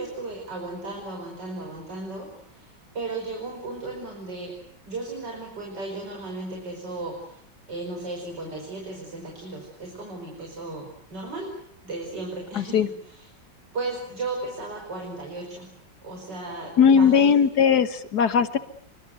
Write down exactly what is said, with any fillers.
estuve aguantando, aguantando, aguantando, pero llegó un punto en donde yo sin darme cuenta, y yo normalmente peso, eh, no sé, cincuenta y siete, sesenta kilos, es como mi peso normal de siempre. Así. Pues yo pesaba cuarenta y ocho, o sea... No inventes, bajaste